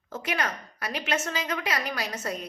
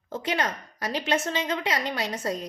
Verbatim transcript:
ఓకేనా, అన్ని ప్లస్ ఉన్నాయి కాబట్టి అన్ని మైనస్ అయ్యాయి.